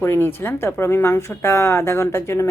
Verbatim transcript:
করে নিয়েছিলাম। তারপর আমি মাংসটা আধা ঘন্টার জন্য